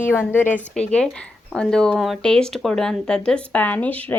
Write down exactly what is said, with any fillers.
ಈ ಒಂದು ರೆಸಿಪಿಗೆ ಒಂದು ಟೇಸ್ಟ್ ಕೊಡುವಂಥದ್ದು ಸ್ಪ್ಯಾನಿಷ್